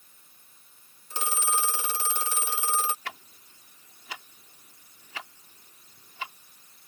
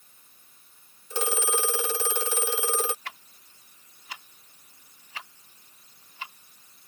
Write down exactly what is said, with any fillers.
(no speech)